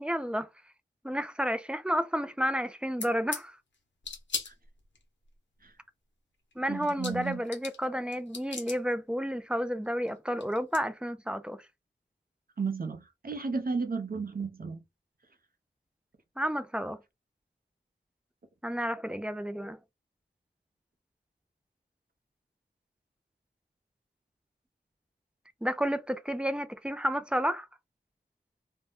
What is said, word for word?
يالّا ونخسر عشرين إحنا أصلًا مش معانا عشرين درجة. من هو المدرب الذي قاد نادي ليفربول للفوز بدوري أبطال أوروبا ألفين وتسعتاشر؟ محمد صلاح، أي حاجة فيها ليفربول محمد صلاح. محمد صلاح. هنعرف الإجابة دلوقتي. ده كله بتكتبي يعني هتكتبي محمد صلاح؟